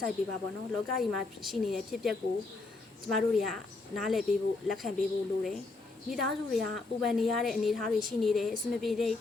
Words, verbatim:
တိုက်ပေးပါပေါ့နော်လောကကြီးမှာရှိနေတဲ့ဖြစ်ပျက်ကိုကျမတို့တွေကနားလည်ပေးဖို့လက်ခံပေးဖို့လိုတယ်မိသားစုတွေကပူပန်နေရတဲ့အနေအထားတွေရှိနေတယ်အစမပြေတဲ့